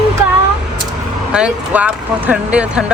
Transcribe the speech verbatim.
का? आणि वाफ थंडी थंड